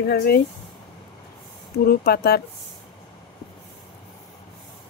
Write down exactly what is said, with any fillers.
এভাবেই পুরো পাতার